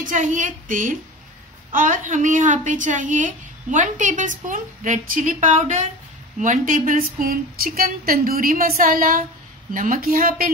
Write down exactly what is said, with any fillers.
चाहिए तेल और हमें यहाँ पे चाहिए one tablespoon red chilli powder, one tablespoon chicken tandoori masala, नमक यहाँ पे